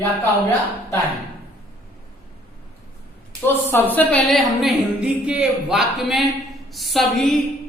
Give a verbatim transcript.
या क्या हो गया टाइम। तो सबसे पहले हमने हिंदी के वाक्य में सभी